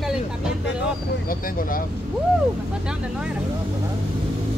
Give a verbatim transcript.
Calentamiento, no. No tengo nada. Uh, ¿para dónde no era?